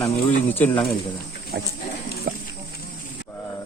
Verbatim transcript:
আমি ওই নিচে নামিয়ে দিতে। আচ্ছা